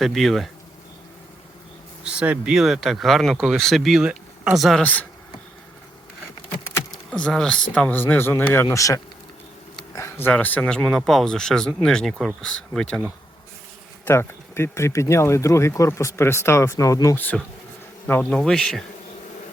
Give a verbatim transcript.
Все біле. Все біле, так гарно, коли все біле. А зараз, зараз там знизу, мабуть, ще, зараз я нажму на паузу, ще нижній корпус витягну. Так, припідняли другий корпус, переставив на одну цю, на одну вище.